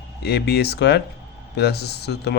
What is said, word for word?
A B square plus হচ্ছে তোমার